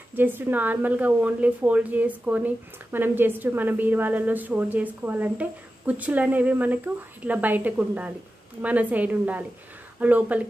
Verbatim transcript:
just నార్మల్గా only fold చేసుకొని మనం జస్ట్ మన బీరువాలలో స్టోర్ చేసుకోవాలంటే కుచ్చులు అనేవి మనకు ఇట్లా బయటకు ఉండాలి, మన సైడ్ ఉండాలి, లోపలికి